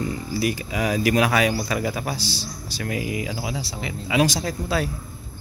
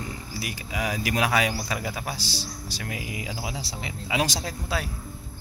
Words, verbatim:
Hindi uh, hindi mo na kayang magkarga tapas kasi may ano ka na, sakit. Anong sakit mo, tay?